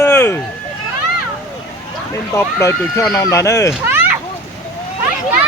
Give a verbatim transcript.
Liên tục đời tuổi cho non đàn ơi.